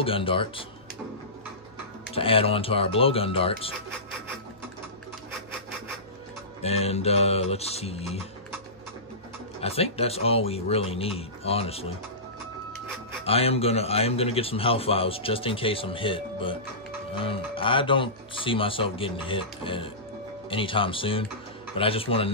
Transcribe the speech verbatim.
gun darts to add on to our blowgun darts. And uh, let's see, I think that's all we really need, honestly. I am gonna I am gonna get some health vials just in case I'm hit, but um, I don't see myself getting hit at anytime soon. But I just want to